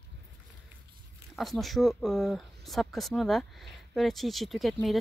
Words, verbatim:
Aslında şu e, sap kısmını da böyle çiğ çiğ tüketmeyi de